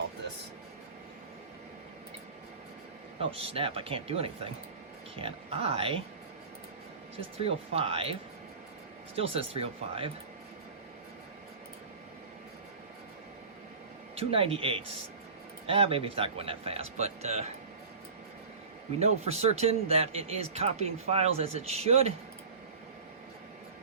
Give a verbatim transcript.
this. Oh snap, I can't do anything. Can I? It says three oh five. Still says three oh five. two ninety-eight. Ah, maybe it's not going that fast, but uh, we know for certain that it is copying files as it should.